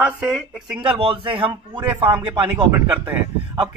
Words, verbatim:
यहाँ से एक सिंगल वॉल से हम पूरे फार्म के पानी को ऑपरेट करते हैं। अब